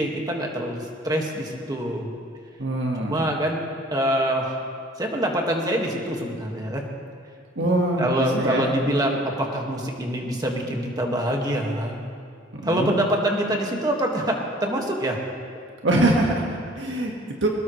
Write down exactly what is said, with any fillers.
kita nggak terlalu stres di situ. Cuma Mmm. kan, eee, saya pendapatan saya di situ sebenarnya kan. Wah, Kalau bisa kalau ya. dibilang apakah musik ini bisa bikin kita bahagia? Kalau Mhm. pendapatan kita di situ apakah termasuk ya? Itu